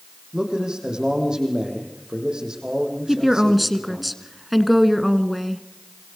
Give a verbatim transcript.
Look at us as long as you may, for this is all you Keep your own secrets, and go your own way.